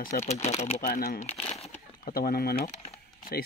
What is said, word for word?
sa pagpapabuka ng katawan ng manok.